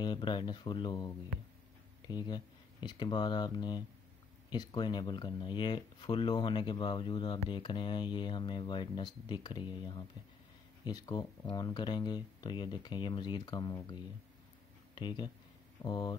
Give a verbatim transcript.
ये brightness full लो हो गई है। ठीक है, इसके बाद आपने इसको इनेबल करना है। ये फुल लो होने के बावजूद आप देख रहे हैं ये हमें वाइटनेस दिख रही है यहाँ पे। इसको ऑन करेंगे तो ये देखें ये मज़ीद कम हो गई है। ठीक है, और